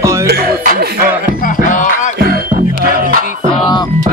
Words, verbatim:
Oh, FIFA.